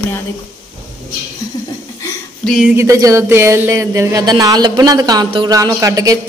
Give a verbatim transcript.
देखो फ्रीज की तो जो तेल दिल करता ना लभना दुकान तो राम कट के